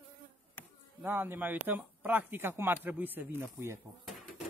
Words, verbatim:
Da, ne mai uităm practic acum ar trebui să vină puietul.